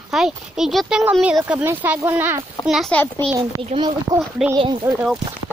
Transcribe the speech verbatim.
Ay, y yo tengo miedo que me salga una, una serpiente. Yo me voy corriendo, loca.